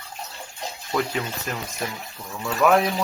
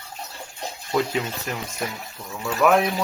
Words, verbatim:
Потім цим всім промиваємо.